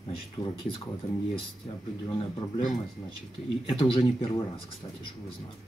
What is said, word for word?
Значит, у Ракитского там есть определенная проблема, значит, и это уже не первый раз, кстати, чтобы вы знали.